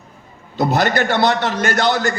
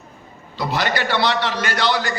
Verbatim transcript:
तो भर के टमाटर ले जाओ, लेकिन